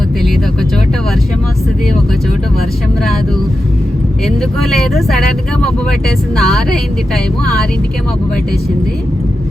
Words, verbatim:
తెలియదు. ఒక చోట వర్షం వస్తుంది, ఒక చోట వర్షం రాదు, ఎందుకో లేదు. సడన్ గా మబ్బు పట్టేసింది. ఆరైంది టైము, ఆరింటికే మబ్బు పట్టేసింది.